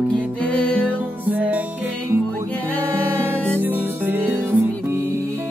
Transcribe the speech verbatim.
que Deus é quem conhece os seus